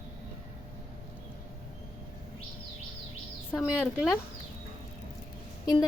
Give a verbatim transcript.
செமையாக இருக்குல்ல? இந்த